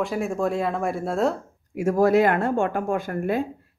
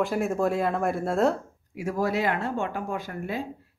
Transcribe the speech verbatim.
Portion ഇതുപോലെയാണ് വരുന്നത്. ഇതുപോലെയാണ് ബോട്ടം പോർഷനിലെ